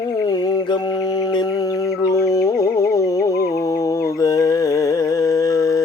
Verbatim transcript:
நின்றோ